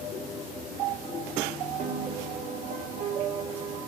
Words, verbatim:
(no speech)